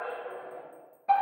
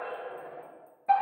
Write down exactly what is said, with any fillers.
(no speech)